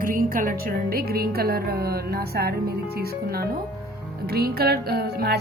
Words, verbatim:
Green colour చూడండి, green colour నా శారీ మీదకి తీసుకున్నాను. Green colour match